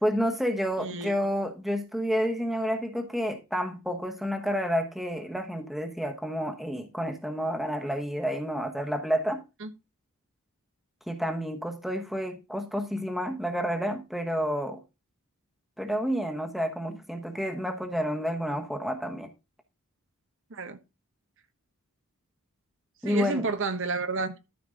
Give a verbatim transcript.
Pues no sé, yo, Mm, yo, yo estudié diseño gráfico que tampoco es una carrera que la gente decía como "Eh, con esto me va a ganar la vida y me va a hacer la plata", mm, que también costó y fue costosísima la carrera, pero, pero bien, o sea, como que siento que me apoyaron de alguna forma también. claro. Y Sí, es bueno, importante, la verdad.